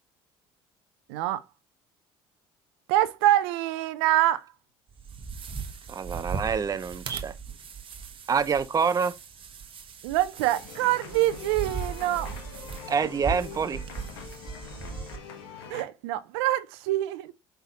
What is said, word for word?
No. Testolina. Allora, la L non c'è. A di Ancona? Non c'è. Cordicino. E di Empoli? No, braccino.